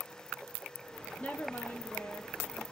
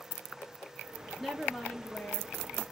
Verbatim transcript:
Never mind where.